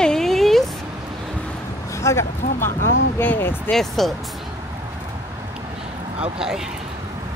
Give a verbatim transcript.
I gotta pump my own gas. That sucks. Okay.